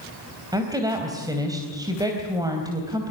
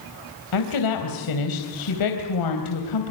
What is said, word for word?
After that was finished, she begged Warren to accompany